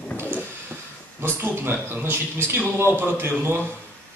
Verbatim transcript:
Наступне, значить, міський голова оперативно